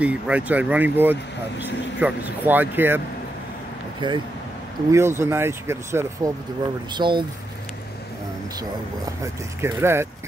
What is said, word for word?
The right side running board. Obviously this truck is a quad cab. Okay. The wheels are nice. You got a set of four, but they're already sold. Um, so uh, that takes care of that.